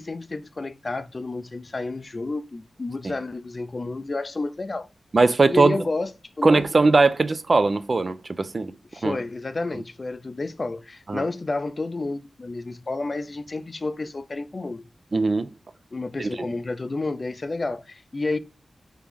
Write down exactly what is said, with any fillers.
sempre esteve desconectado, todo mundo sempre saindo junto, muitos Sim. amigos em comuns, e eu acho isso muito legal. Mas foi toda tipo, conexão da época de escola, não foram? Tipo assim? Foi, hum. exatamente. Foi, era tudo da escola. Ah. Não estudavam todo mundo na mesma escola, mas a gente sempre tinha uma pessoa que era em comum. Uhum. Uma pessoa Entendi. comum para todo mundo, e isso é legal. E aí,